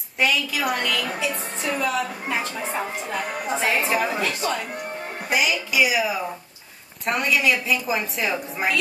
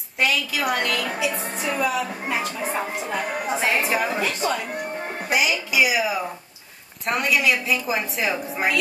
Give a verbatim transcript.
Thank you, honey. It's to uh, match myself tonight. Oh, there you go. Pink one. Thank you. Tell him to give me a pink one, too, because my